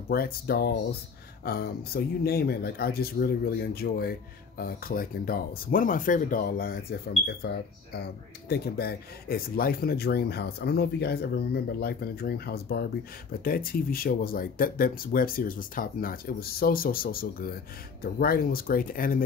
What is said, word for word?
Bratz dolls. Um, so you name it, like I just really, really enjoy uh, collecting dolls. One of my favorite doll lines, if I'm if I um, thinking back, is Life in a Dream House. I don't know if you guys ever remember Life in a Dream House Barbie, but that T V show was like that. That web series was top notch. It was so so so so good. The writing was great. The animation